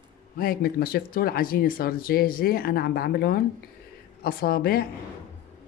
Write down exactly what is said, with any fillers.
وهيك مثل ما شفتوا العجينة صارت جاهزة. أنا عم بعملهم أصابع